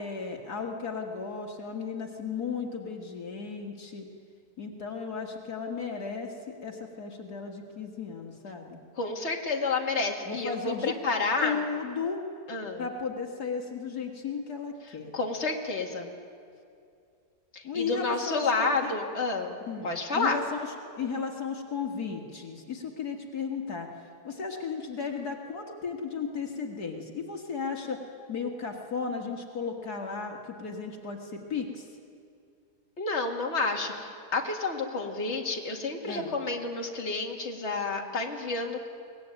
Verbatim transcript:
é algo que ela gosta, é uma menina assim, muito obediente. Então, eu acho que ela merece essa festa dela de quinze anos, sabe? Com certeza ela merece. Vou e eu vou preparar tudo ah. para poder sair assim do jeitinho que ela quer. Com certeza. E, e do nosso lado, ah, hum, pode falar. Em relação, aos, em relação aos convites, isso eu queria te perguntar. Você acha que a gente deve dar quanto tempo de antecedência? E você acha meio cafona a gente colocar lá que o presente pode ser Pix? Não, não acho. A questão do convite, eu sempre é. recomendo meus clientes a estar tá enviando